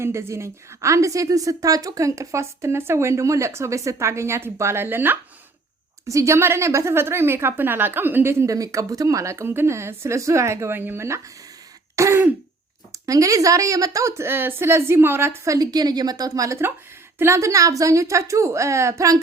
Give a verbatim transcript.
እንደዚህ ነኝ አንድ ሴትን ስታጩ ከእንቅልፏ ስትነሳ ወይን ደግሞ ለቅሶ ቤት ስታገኛት ይባላልና ሲጀመር እኔ በተፈጥሮ ሜካፕን አላቀም እንዴት እንደሚቀቡትም አላቀም ግን ስለሱ አያገባኝምና እንግዲህ ዛሬ የመጣሁት ስለዚህ ማውራት ፈልጌ ነው የመጣሁት ማለት ነው ትላንትና አብዛኞቻችሁ ፕራንክ